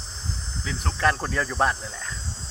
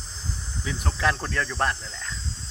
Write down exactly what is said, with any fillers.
เล่นสงกรานต์คนเดียวอยู่บ้านเลยแหละ